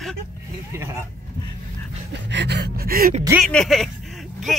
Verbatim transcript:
Git nih. Git.